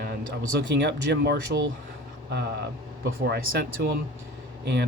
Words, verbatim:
And I was looking up Jim Marshall uh, before I sent to him, and